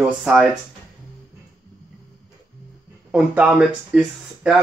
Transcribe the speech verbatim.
your side. Und damit ist er